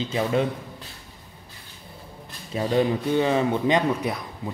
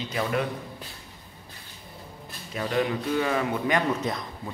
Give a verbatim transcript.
kéo đơn kéo đơn nó cứ một mét một kẻo, một